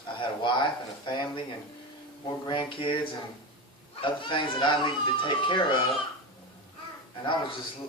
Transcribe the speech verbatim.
I had a wife and a family and more grandkids and other things that I needed to take care of. And I was just